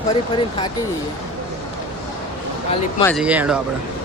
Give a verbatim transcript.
ફરી ફરી થાકી જઈએ. આ લીપમાં જઈએ હેડો આપણે.